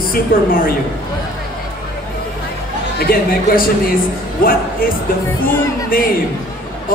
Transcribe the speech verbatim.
Super Mario. Again, my question is, what is the full name